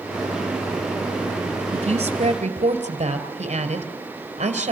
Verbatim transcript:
If you spread reports about, he added, I shall